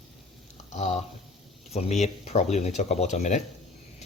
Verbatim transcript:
uh, for me probably only took about a minute.